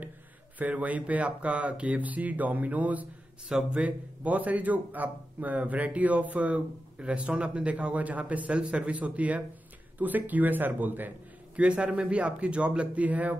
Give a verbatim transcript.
फिर वहीं पे आपका के एफ सी, डोमिनोज, सबवे, बहुत सारी जो आप वैरायटी ऑफ रेस्टोरेंट आपने देखा होगा जहां पे सेल्फ सर्विस होती है, तो उसे क्यू एस आर बोलते हैं। क्यू एस आर में भी आपकी जॉब लगती है